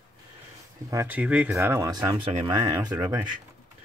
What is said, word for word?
buy a T V because I don't want a Samsung in my house. They're rubbish.